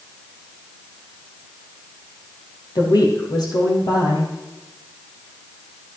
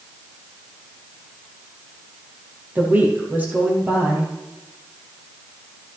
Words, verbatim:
The week was going by.